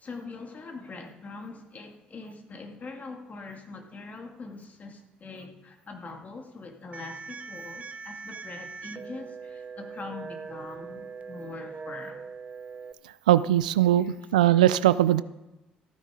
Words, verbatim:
So we also have breadcrumbs. It is the internal porous material consisting of bubbles with elastic walls. As the bread ages, the crumb become more firm. Okay, so uh, let's talk about